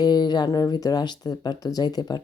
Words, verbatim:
রান্নার ভিতরে আসতে পারতো, যাইতে পারতো।